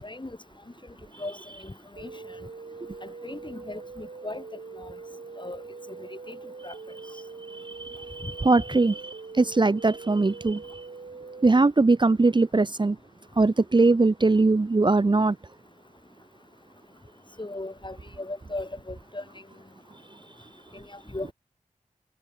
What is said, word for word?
brain is constantly processing information, and painting helps me quiet that noise. Uh, it's a meditative practice. Pottery. It's like that for me too. You have to be completely present, or the clay will tell you you are not. So, have you ever thought about turning any of your